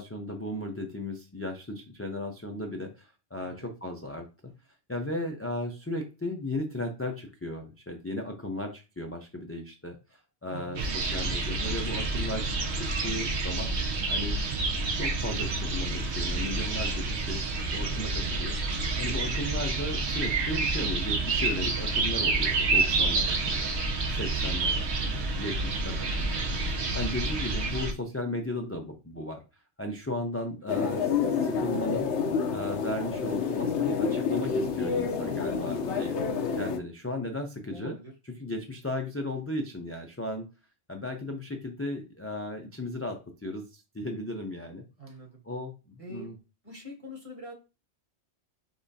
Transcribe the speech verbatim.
jenerasyonda boomer dediğimiz yaşlı j jenerasyonda bile, eee, çok fazla arttı. Ya, ve, eee, sürekli yeni trendler çıkıyor, şey, yeni akımlar çıkıyor başka bir deyişle, eee, sosyal medyada ve bu akımlar çıktığı zaman, hani, çok fazla kişi buna yükleniyor. Milyonlarca kişi bu akıma katılıyor. Hani, bu akımlar da sürekli bir şey oluyor, geçmişe yönelik akımlar oluyor doksanlara, seksenlere, yetmişlere. Hani, dediğim gibi bu sosyal medyada da bu bu var. Hani, şu andan, eee, sıkılmanın, eee, vermiş olduğu aslında açıklamak istiyor insan galiba kendini. Şu an neden sıkıcı? Olabilir. Çünkü geçmiş daha güzel olduğu için yani. Şu an, ya, belki de bu şekilde, eee, içimizi rahatlatıyoruz diyebilirim yani. Anladım. O Eee, ımm bu şey konusunu biraz